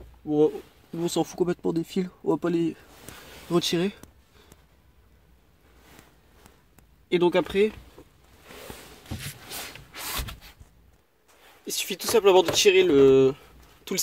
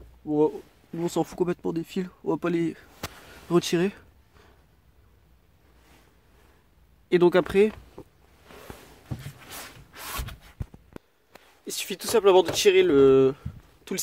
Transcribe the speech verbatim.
Bon, nous on s'en fout complètement des fils, on va pas les retirer. Et donc après, il suffit tout simplement de tirer le, tout le